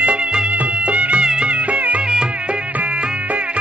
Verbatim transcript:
(no speech)